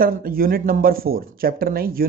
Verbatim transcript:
chapter unit number four, chapter नहीं